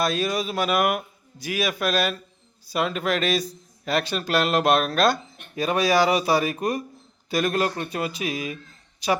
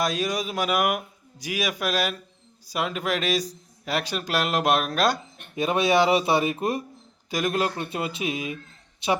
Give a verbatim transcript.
ఈరోజు మనం జిఎఫ్ఎల్ఎన్ seventy five days action ప్లాన్లో భాగంగా ఇరవై ఆరో తారీఖు తెలుగులో కృత్యం వచ్చి చ